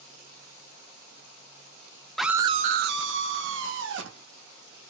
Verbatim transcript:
(no speech)